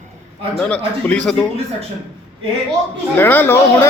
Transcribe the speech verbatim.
ਨਾ ਨਾ ਪੁਲਿਸ ਦੋ ਪੁਲਿਸ ਐਕਸ਼ਨ ਇਹ ਲੈਣਾ ਲਓ ਹੁਣ